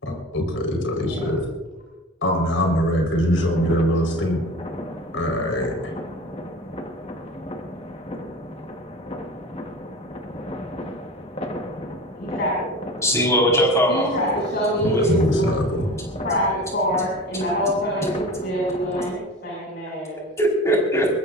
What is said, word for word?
Oh, okay, tight shit. Oh, now I'm a wreck because you showed me that little stink. Alright. See what what y'all talking about? Listen, what's up? Private car, and my whole family did one.